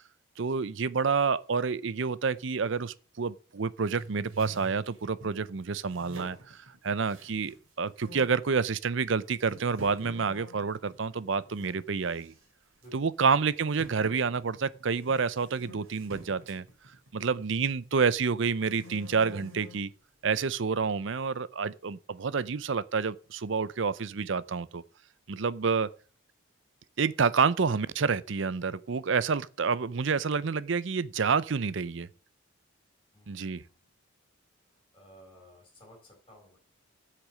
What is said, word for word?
तो ये बड़ा और ये होता है कि अगर उस पू कोई प्रोजेक्ट मेरे पास आया तो पूरा प्रोजेक्ट मुझे सँभालना है, है ना? कि अ, क्योंकि अगर कोई असिस्टेंट भी गलती करते हैं और बाद में मैं आगे फॉरवर्ड करता हूँ, तो बात तो मेरे पे ही आएगी। तो वो काम लेके मुझे घर भी आना पड़ता है, कई बार ऐसा होता है कि दो तीन बज जाते हैं। मतलब नींद तो ऐसी हो गई मेरी तीन चार घंटे की, ऐसे सो रहा हूँ मैं और आज अ, बहुत अजीब-सा लगता है जब सुबह उठ के ऑफ़िस भी जाता हूँ तो। मतलब एक थकान तो हमेशा रहती है अंदर, वो ऐसा लगता अब मुझे ऐसा लगने लग गया है कि ये जा क्यों नहीं रही है? हुँ, जी। अ, समझ सकता हूँ मैं।